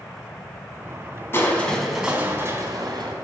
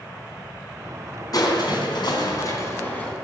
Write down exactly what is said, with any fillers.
(no speech)